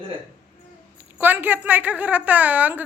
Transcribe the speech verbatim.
कोण घेत नाही का घरात अंग